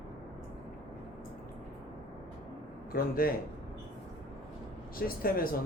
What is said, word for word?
그런데 시스템에서는